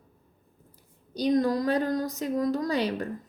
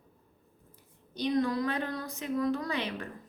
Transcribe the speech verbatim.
e número no segundo membro.